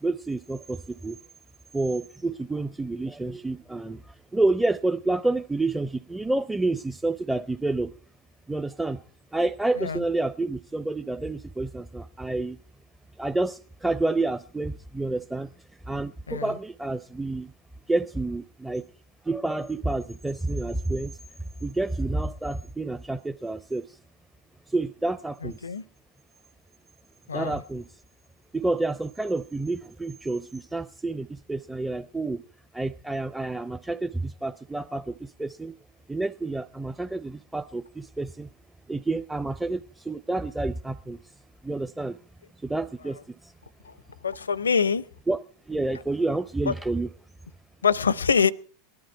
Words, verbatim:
let's say it's not possible for people to go into relationship and no, yes, for the platonic relationship, you know, feelings is something that develop. You understand? I I Mm. personally agree with somebody that let me see for instance now. I I just casually as friends, you understand? And Mm. probably as we get to like deeper, deeper as a person, as friends, we get to now start being attracted to ourselves. So if that happens, Okay. that Wow. happens. Because there are some kind of unique features you start seeing in this person, and you're like, oh, I, I am I am attracted to this particular part of this person. The next thing you're, I'm attracted to this part of this person. Again, I'm attracted. So that is how it happens. You understand? So that's just it. But for me, What? Yeah, like for you, I want to hear it but for you. but for me,